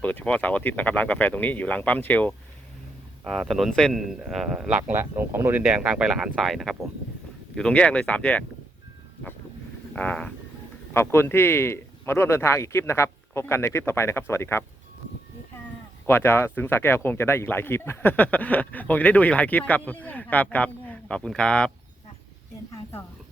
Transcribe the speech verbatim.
เปิดเฉพาะเสาร์อาทิตย์นะครับร้านกาแฟตรงนี้อยู่หลังปั๊มเชลถนนเส้นหลักและของโนนดินแดงทางไปละหารทรายนะครับผมอยู่ตรงแยกเลยสามแยกครับขอบคุณที่มาร่วมเดินทางอีกคลิปนะครับพบกันในคลิปต่อไปนะครับสวัสดีครับกว่าจะถึงสระแก้วคงจะได้อีกหลายคลิป คงจะได้ดูอีกหลายคลิปครับครับครับขอบคุณครับเดินทางต่อ